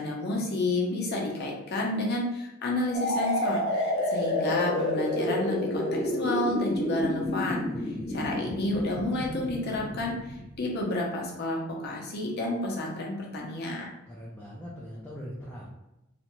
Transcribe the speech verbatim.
emosi bisa dikaitkan dengan analisis sensor, sehingga pembelajaran lebih kontekstual dan juga relevan. Cara ini udah mulai tuh diterapkan di beberapa sekolah vokasi dan pesantren pertanian. Keren banget ternyata udah diterapkan.